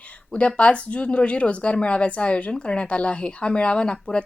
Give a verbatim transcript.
उद्या पाच जून रोजी रोजगार मेळाव्याचं आयोजन करण्यात आलं आहे. हा मेळावा नागपुरात